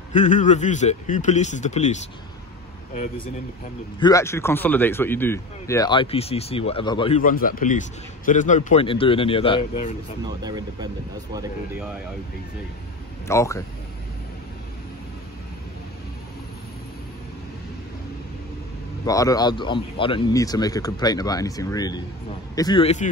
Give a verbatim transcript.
Who who reviews it? Who polices the police? Uh, there's an independent. Who actually consolidates what you do? Yeah, I P C C, whatever. But who runs that police? So there's no point in doing any of that. They're, they're independent. No, they're independent. That's why they're called the I O P C. Oh, okay. But I don't. I, I'm, I don't need to make a complaint about anything really. No. If you if you